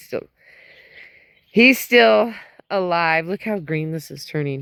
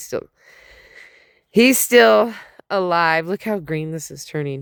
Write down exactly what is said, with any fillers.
still, he's still alive. Look how green this is turning.